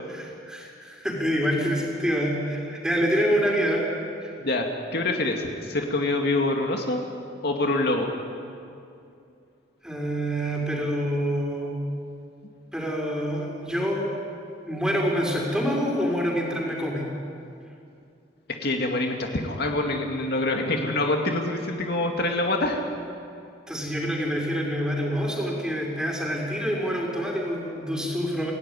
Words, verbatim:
Igual tiene sentido. Ya, le tiramos una mía. Ya, ¿qué prefieres? ¿Ser comido vivo por un oso o por un lobo? Ah, pero. Pero. ¿Yo muero como en su estómago o muero mientras me come? Es que te morí mientras te comes, pues, no, no creo que ninguno aguante lo suficiente como mostrar en la guata. Entonces yo creo que prefiero que me mate un oso porque me vas al tiro y muero automático. Sufro